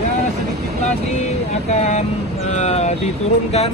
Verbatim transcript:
Ya, sedikit lagi akan uh, diturunkan